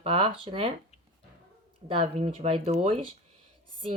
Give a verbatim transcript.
parte, né? Dá vinte, vai dois, cinco.